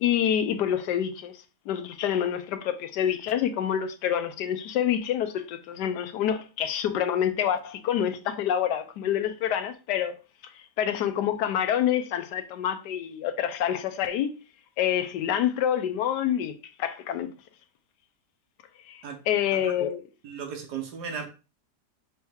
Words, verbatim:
Y, y pues los ceviches. Nosotros tenemos nuestro propio ceviche, así como los peruanos tienen su ceviche, nosotros tenemos uno que es supremamente básico, no es tan elaborado como el de los peruanos, pero, pero son como camarones, salsa de tomate y otras salsas ahí, eh, cilantro, limón y prácticamente es eso. A- acá Eh, lo que se consume en